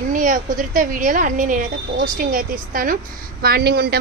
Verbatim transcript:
అన్ని కుదిరితే వీడియోలో అన్ని నేనైతే పోస్టింగ్ అయితే ఇస్తాను. వార్నింగ్ ఉంటే